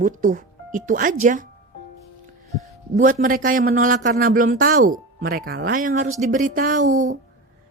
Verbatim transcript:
butuh itu aja. Buat mereka yang menolak karena belum tahu, merekalah yang harus diberitahu.